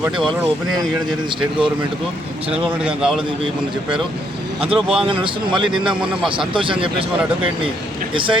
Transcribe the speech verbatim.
కాబట్టి వాళ్ళు కూడా ఒపీనియన్ ఇవ్వడం జరిగింది స్టేట్ గవర్నమెంట్కు, సెంట్రల్ గవర్నమెంట్ దాన్ని రావాలని చెప్పి మొన్న చెప్పారు. అందులో భాగంగా నడుస్తుంది. మళ్ళీ నిన్న మొన్న మా సంతోష్ అని చెప్పేసి మన అడ్వకేట్ని ఎస్ఐ